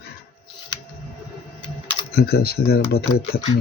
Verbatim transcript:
Arkadaşlar galiba batarya takmıyor.